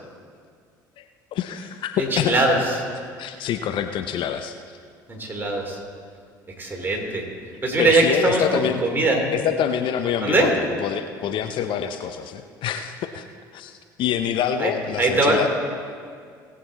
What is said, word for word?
Enchiladas. Sí, correcto, enchiladas. Enchiladas. Excelente. Pues mira, Pero ya sí, que estamos esta con también, comida. esta también era muy ambigua porque ¿Dónde? podri- podían ser varias cosas, ¿eh? Y en Hidalgo, Ahí, las ahí te enchiladas, va.